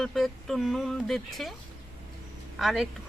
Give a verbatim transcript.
অল্প একটু নুন দিচ্ছি আর একটু